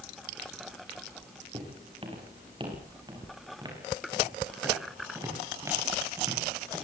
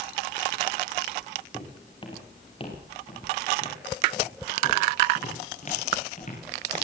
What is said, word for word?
(no speech)